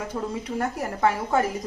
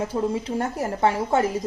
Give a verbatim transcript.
થોડું મીઠું નાખી અને પાણી ઉકાળી લીધું